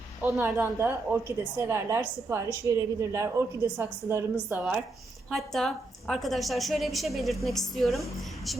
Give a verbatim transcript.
Onlardan da orkide severler sipariş verebilirler. Orkide saksılarımız da var. Hatta arkadaşlar şöyle bir şey belirtmek istiyorum. Şimdi